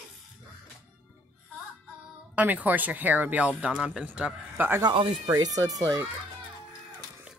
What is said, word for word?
I mean, of course, your hair would be all done up and stuff. But I got all these bracelets, like,